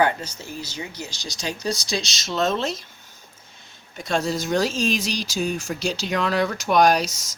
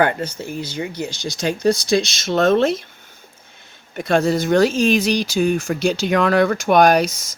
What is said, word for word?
practice, the easier it gets. Just take the stitch slowly, because it is really easy to forget to yarn over twice